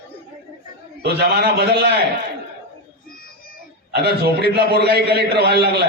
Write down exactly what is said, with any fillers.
तो जमाना बदललाय. आता झोपडीतला पोरगाही कलेक्टर व्हायला लागलाय.